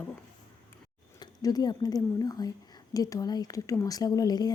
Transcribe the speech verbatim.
যদি আপনাদের মনে হয় যে তলায় একটু একটু মশলাগুলো লেগে